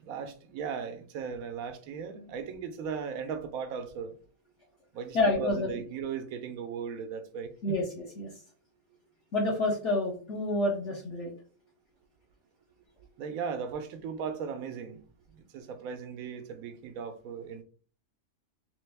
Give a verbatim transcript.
Last, yeah, it's a last year. I think it's the end of the part also. Why? Just Yeah, it because was the a, hero is getting old. That's why. yes, yes, yes. But the first uh, two were just great. The, yeah, the first two parts are amazing. It's a surprisingly, it's a big hit of uh, in